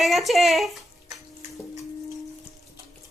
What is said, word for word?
হয়ে গেছে।